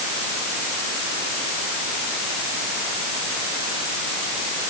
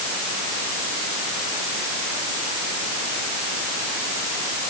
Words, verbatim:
(no speech)